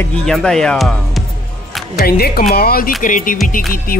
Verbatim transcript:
ਲੱਗੀ ਜਾਂਦਾ ਆ। ਕਹਿੰਦੇ ਕਮਾਲ ਦੀ ਕ੍ਰੀਏਟੀਵਿਟੀ ਕੀਤੀ